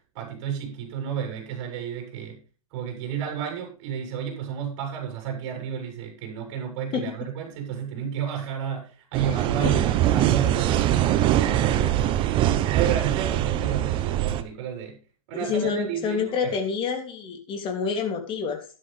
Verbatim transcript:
patito chiquito, ¿no? Bebé que sale ahí de que como que quiere ir al baño y le dice, oye, pues somos pájaros, haz aquí arriba. Y le dice que no, que no puede, que le da vergüenza. Entonces tienen que bajar a, a llevarlo al, al baño de repente, las películas de... Bueno, Sí, hasta no son, son entendí. entretenidas y, y son muy emotivas.